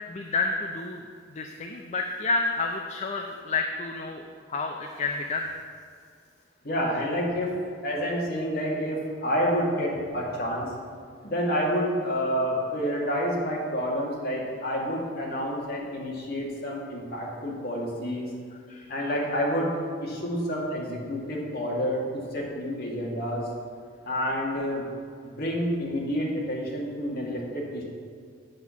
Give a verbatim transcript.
be done to do this thing, but yeah, I would sure like to know how it can be done. Yeah, and like if, as I'm saying, like if I would get a chance, then I would uh, prioritize my problems. Like I would announce and initiate some impactful policies, and like I would issue some executive order to set new agendas and uh, bring immediate attention to neglected issues